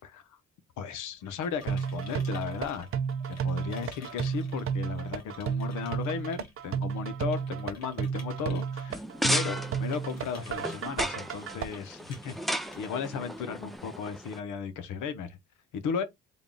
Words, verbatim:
Pues no sabría qué responderte, la verdad. Te podría decir que sí, porque la verdad que tengo un ordenador gamer, tengo un monitor, tengo el mando y tengo todo, pero me lo he comprado hace dos semanas, entonces igual es aventurarme un poco decir a día de hoy que soy gamer. ¿Y tú lo es?